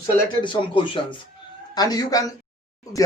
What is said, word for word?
selected some questions and you can